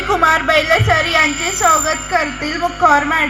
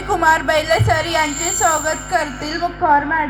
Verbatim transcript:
कुमार बैलेसर यांचे स्वागत करतील व कॉर्मॅट